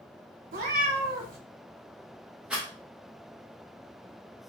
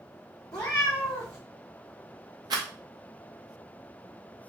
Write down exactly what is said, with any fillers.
(no speech)